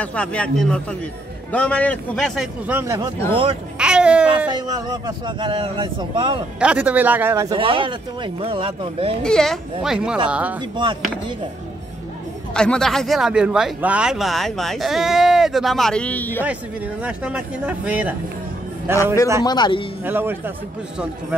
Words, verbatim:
A sua ver aqui na nossa vida. Dona Maria, conversa aí com os homens, levanta o rosto. É. Passa aí uma alô pra sua galera lá em São Paulo. Ela tem também lá a galera lá em São Paulo? É, ela tem uma irmã lá também. E é, é uma irmã tá lá. Tudo de bom aqui, diga. A irmã dela vai ver lá mesmo, vai? Vai, vai, vai sim. Ei, Dona Maria. E vai, menina, nós estamos aqui na feira. Ela na feira está, do Manari. Ela hoje está sem posição de conversa.